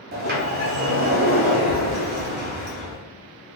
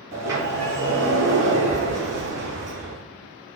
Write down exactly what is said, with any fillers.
(no speech)